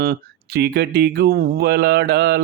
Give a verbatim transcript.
చీకటి గువ్వలాడాల